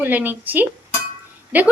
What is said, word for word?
খুলে নিচ্ছি। দেখুন